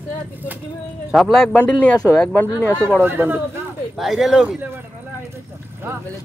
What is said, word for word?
শাপলা এক বান্ডিল নিয়ে আসো, এক বান্ডিল নিয়ে আসো, বড় এক বান্ডিল। বাইরে লোক